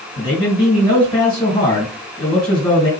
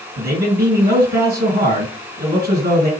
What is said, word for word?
They've been beating those pads so hard, it looks as though they